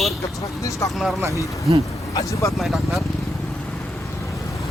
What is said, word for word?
कचरा कधीच टाकणार नाही, अजिबात नाही टाकणार.